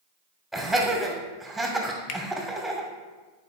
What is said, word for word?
(no speech)